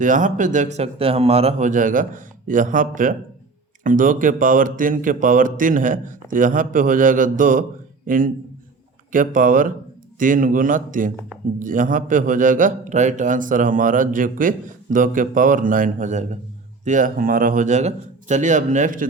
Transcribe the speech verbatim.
तो यहाँ पे देख सकते हैं हमारा हो जाएगा, यहाँ पे दो के पावर तीन के पावर तीन है, तो यहाँ पे हो जाएगा दो इन के पावर तीन गुना तीन, यहाँ पे हो जाएगा राइट आंसर हमारा, जो कि दो के पावर नाइन हो जाएगा। तो यह हमारा हो जाएगा। चलिए अब नेक्स्ट